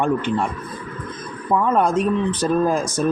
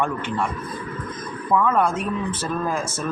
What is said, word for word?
பாலூட்டினாள். பால் அதிகம் செல்ல செல்ல